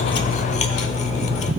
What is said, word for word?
(no speech)